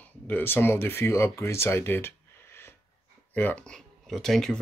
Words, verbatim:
the, some of the few upgrades I did. Yeah, so thank you very